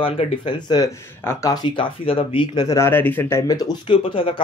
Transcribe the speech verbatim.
का डिफेंस काफ़ी काफ़ी ज़्यादा वीक नज़र आ रहा है रिसेंट टाइम में, तो उसके ऊपर थोड़ा सा